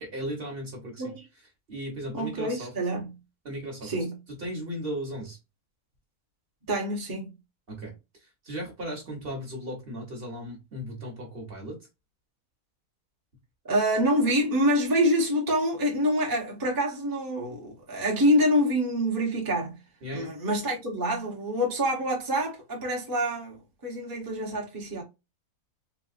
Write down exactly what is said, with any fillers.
É, é literalmente só porque sim. Pois. E, por exemplo, a Ok, se Microsoft, calhar. a Microsoft, Sim, tu tens Windows onze. tenho, sim. Ok. Tu já reparaste quando tu abres o bloco de notas, há lá um, um botão para o Copilot? Ah, não vi, mas vejo esse botão, eh, não é, eh, por acaso não, aqui ainda não vim verificar, Yeah, yeah. mas está em todo lado. A pessoa abre o WhatsApp, aparece lá coisinho da inteligência artificial.